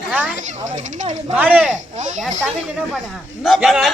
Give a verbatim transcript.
என்ன